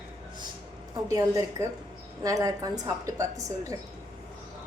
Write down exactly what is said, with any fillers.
அப்படியே வந்திருக்கு. நல்லா இருக்கான்னு சாப்பிட்டு பார்த்து சொல்கிறேன்.